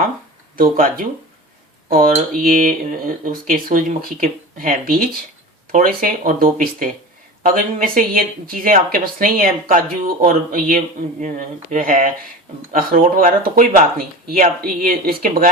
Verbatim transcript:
दो काजू और ये उसके सूरजमुखी के हैं बीज थोड़े से और दो पिस्ते। अगर इनमें से ये चीज़ें आपके पास नहीं है, काजू और ये जो है अखरोट वगैरह, तो कोई बात नहीं, ये आप ये इसके बगैर